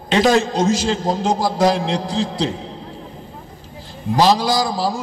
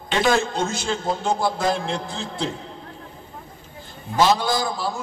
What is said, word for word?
এটাই অভিষেক বন্দ্যোপাধ্যায়ের নেতৃত্বে বাংলার মানুষ